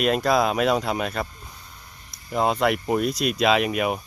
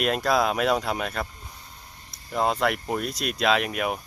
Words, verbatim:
เรียนก็ไม่ต้องทำอะไรครับรอใส่ปุ๋ยฉีดยาอย่างเดียว